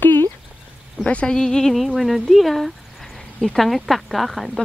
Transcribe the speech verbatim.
Aquí, ves allí Ginny, buenos días. Y están estas cajas. Entonces,